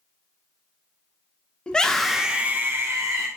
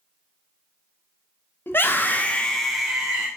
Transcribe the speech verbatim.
(no speech)